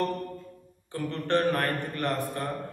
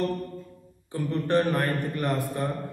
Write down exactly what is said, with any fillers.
computer ninth class का